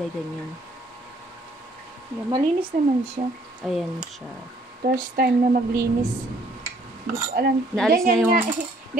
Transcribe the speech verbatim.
Ganyan. Yeah, malinis naman siya. Ayan siya. First time na maglinis. Hindi ko alam. Naalis na yung... Nga,